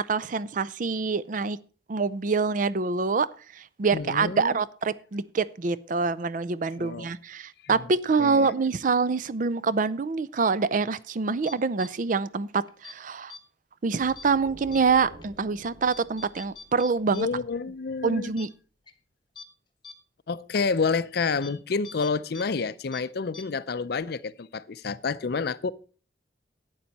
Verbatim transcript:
atau sensasi naik mobilnya dulu, biar kayak agak Hmm. road trip dikit gitu menuju Bandungnya. Oh, Tapi kalau oke. misalnya sebelum ke Bandung nih, kalau daerah Cimahi ada nggak sih yang tempat wisata mungkin ya, entah wisata atau tempat yang perlu banget aku Hmm. kunjungi? Oke, boleh Kak. Mungkin kalau Cimahi ya, Cimahi itu mungkin nggak terlalu banyak ya tempat wisata. Cuman aku